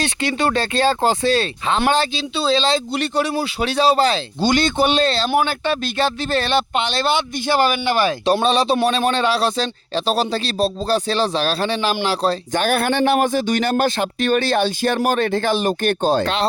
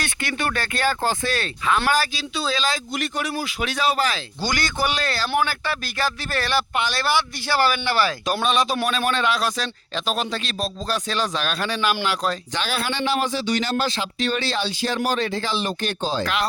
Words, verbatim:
কিন্তু ডেকিয়া কষে আমরা কিন্তু এলাই গুলি করি মু সরি যাও ভাই গুলি করলে এমন একটা বিঘাত দিবে এলা পালেবার দিশা পাবেন না ভাই তোমরা তো মনে মনে রাগ আছেন এতক্ষণ থাকি বকবকা সেলা জায়গাখানের নাম না কয় জায়গাখানের নাম আছে দুই নাম্বার সাপটিবাড়ি আলসিয়ার মোড় এঠেকার লোকে কয়